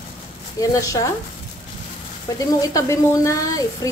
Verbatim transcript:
Yan na siya. Pwede mong itabi muna, i-freeze